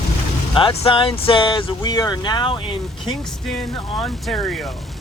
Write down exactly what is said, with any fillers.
That sign says we are now in Kingston, Ontario.